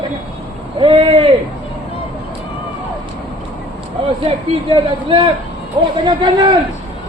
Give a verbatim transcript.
Eh. Kalau safety dia dah gelap. Oh, tangan kanan.